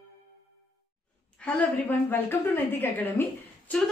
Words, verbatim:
Hello everyone, welcome to नैतिक academy. चलो